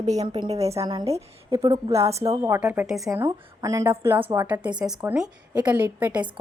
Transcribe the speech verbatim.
బియ్యం పిండి వేసానండి. ఇప్పుడు గ్లాస్లో వాటర్ పెట్టేసాను. One and half glass water తీసేసుకొని ఇక లిడ్ పెట్టేసుకొని